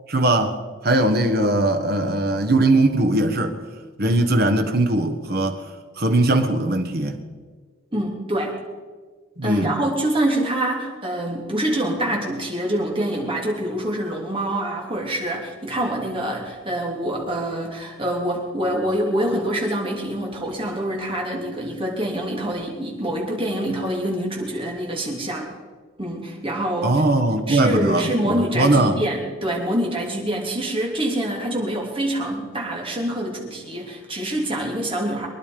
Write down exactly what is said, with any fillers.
是吧？还有那个呃呃，幽灵公主也是人与自然的冲突和和平相处的问题。嗯，对。嗯，然后嗯就算是它，嗯，不是这种大主题的这种电影吧，就比如说是龙猫啊，或者是你看我那个，呃，我呃呃，我我我有我有很多社交媒体用的头像都是他的那个一个电影里头的一某一部电影里头的一个女主角的那个形象，嗯，然后哦，怪不是是得《魔女宅我说呢。急便》，对，《魔女宅急便》，其实这些呢，它就没有非常大的深刻的主题，只是讲一个小女孩。